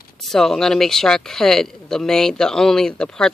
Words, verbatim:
So I'm going to make sure I cut the main, the only, the part